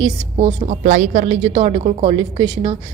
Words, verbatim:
ਇਸ ਪੋਸਟ ਨੂੰ ਅਪਲਾਈ ਕਰਨ ਲਈ ਜੋ ਤੁਹਾਡੇ ਕੋਲ ਕੁਆਲੀਫਿਕੇਸ਼ਨ ਆ